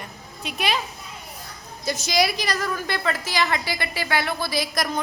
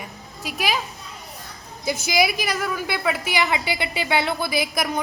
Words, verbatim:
ठीक है। जब शेर की नज़र उन पे पड़ती है हट्टे कट्टे बैलों को देखकर